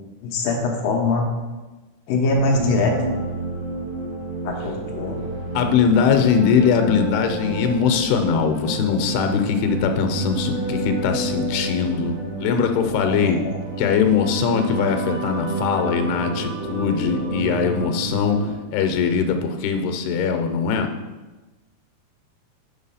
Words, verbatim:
de certa forma, ele é mais direto. A blindagem dele é a blindagem emocional. Você não sabe o que, que ele está pensando, o que, que ele está sentindo. Lembra que eu falei que a emoção é que vai afetar na fala e na atitude, e a emoção é gerida por quem você é ou não é?